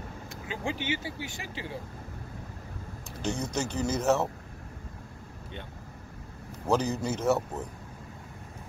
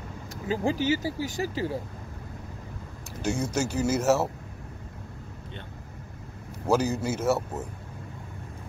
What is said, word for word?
What do you think we should do, though? Do you think you need help? Yeah. What do you need help with?